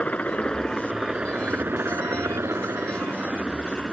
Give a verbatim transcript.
(no speech)